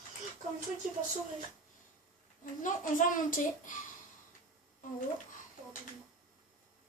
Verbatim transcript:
Comme ça, tu vas sourire. Maintenant, on va monter en haut.